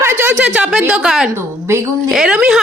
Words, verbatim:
চলছে চপের দোকান, বেগুন এরমই